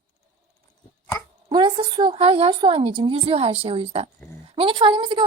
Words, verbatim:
Burası su. Her yer su anneciğim. Yüzüyor her şey o yüzden. Minik faremizi gör.